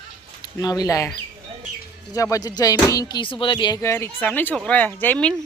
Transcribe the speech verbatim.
નવી લાયા જો બધું જયમીન કીશું બધા બે ગયા રિક્ષામાં નહીં છોકરા જયમીન